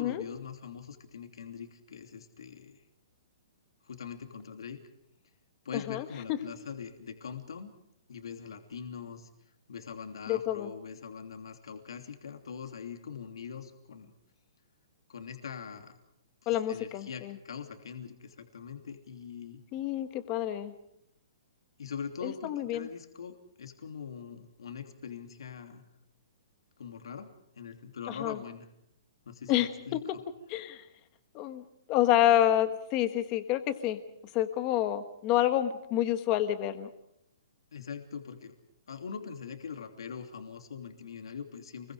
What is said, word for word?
los videos más famosos que tiene Kendrick, que es este justamente contra Drake, puedes Ajá. ver como la plaza de, de Compton y ves a latinos, ves a banda de afro, todo. ves a banda más caucásica, todos ahí como unidos con, con esta con la música, energía sí. que causa Kendrick, exactamente. Y sí, qué padre. Y sobre todo Está porque muy bien. cada disco es como una experiencia como rara, en el, pero rara Ajá. buena. No sé si me explico. O sea, sí, sí, sí, creo que sí. O sea, es como no algo muy usual de ver, ¿no? Exacto, porque uno pensaría que el rapero famoso multimillonario pues siempre